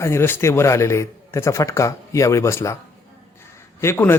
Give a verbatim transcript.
आणि रस्ते वर आलेले आहेत, त्याचा फटका यावेळी बसला. एकूणच